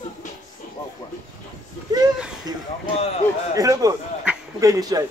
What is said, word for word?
Eh, look, look at you shy.